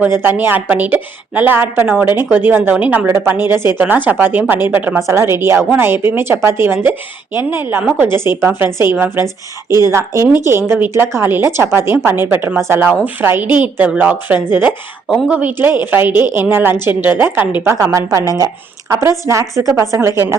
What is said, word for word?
கொஞ்சம் தண்ணி ஆட் பண்ணிவிட்டு நல்லா ஆட் பண்ண உடனே கொதி வந்த உடனே நம்மளோட பன்னீரை சேர்த்தோன்னா சப்பாத்தியும் பன்னீர் பட்டர் மசாலா ரெடி ஆகும். நான் எப்பயுமே சப்பாத்தி வந்து எண்ணெய் இல்லாமல் கொஞ்சம் சேர்ப்பேன் ஃப்ரெண்ட்ஸ், செய்வேன் ஃப்ரெண்ட்ஸ். இதுதான் இன்றைக்கி எங்கள் வீட்டில் காலையில் சப்பாத்தியும் பன்னீர் பட்டர் மசாலாவும் ஃப்ரைடே இந்த விலாக் ஃப்ரெண்ட்ஸ். இது உங்கள் வீட்டில் ஃப்ரைடே என்ன லஞ்சுன்றதை கண்டிப்பாக கமெண்ட் பண்ணுங்கள். அப்புறம் ஸ்நாக்ஸுக்கு பசங்களுக்கு என்ன